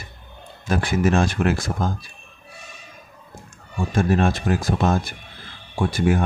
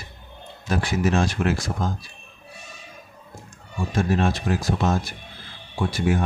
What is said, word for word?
दक्षिण दिनाजपुर एक सौ पाँच, उत्तर दिनाजपुर एक सौ पाँच, कूच बिहार